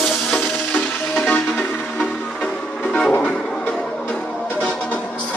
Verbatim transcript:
(no speech)